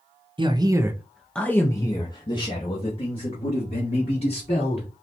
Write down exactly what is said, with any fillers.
You're here. I am here. The shadow of the things that would have been may be dispelled.